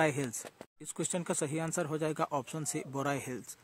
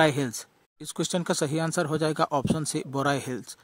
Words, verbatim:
Borai hills. इस question का सही आंसर हो जाएगा ऑप्शन सी बोराई हिल्स।